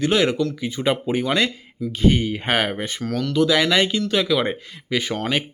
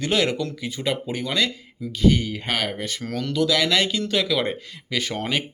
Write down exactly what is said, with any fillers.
দিল এরকম কিছুটা পরিমাণে ঘি। হ্যাঁ, বেশ মন্দ দেয় নাই কিন্তু একেবারে, বেশ অনেক